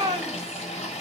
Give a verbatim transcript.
(no speech)